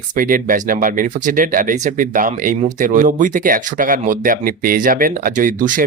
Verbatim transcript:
Expiry date, batch number, manufacture date আর এইচএফটির দাম এই মুহূর্তে নব্বই থেকে একশো টাকার মধ্যে আপনি পেয়ে যাবেন। আর যদি দুশো